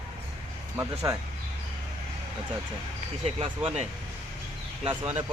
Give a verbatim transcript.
মাদ্রাসায়? আচ্ছা আচ্ছা, কিসে? ক্লাস ওয়ানে? ক্লাস ওয়ানে